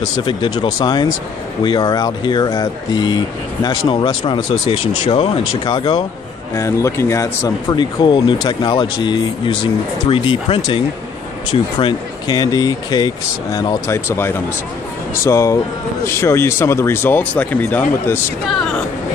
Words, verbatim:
Pacific Digital Signs. We are out here at the National Restaurant Association show in Chicago and looking at some pretty cool new technology using three D printing to print candy, cakes, and all types of items. So show you some of the results that can be done with this